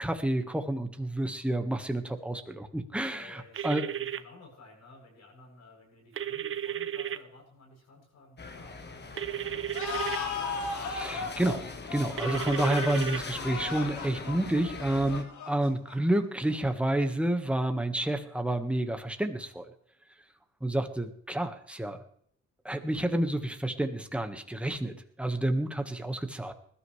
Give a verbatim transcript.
Kaffee kochen und du wirst hier machst hier 'ne Top-Ausbildung. Al Okay, das kann auch noch sein, ne? Wenn die anderen äh, wenn wenn die Familie, Freunde grad so erwartungsmann rantragen, ne, da hast du dann schon echt Glück. Genau, genau. Also, von daher war dieses Gespräch schon echt mutig, ähm, und glücklicherweise war mein Chef aber mega verständnisvoll und sagte: „Klar, ist ja“ hä ich hätte mit so viel Verständnis gar nicht gerechnet. Also, der Mut hat sich ausgezahlt.